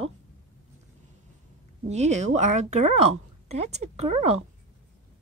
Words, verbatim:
You are a girl. That's a girl.